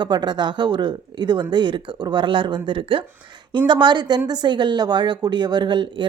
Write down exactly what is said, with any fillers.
படுறதாக ஒரு இது வந்து இருக்குது, ஒரு வரலாறு வந்து இருக்குது. இந்த மாதிரி தென் திசைகளில் வாழக்கூடியவர்கள்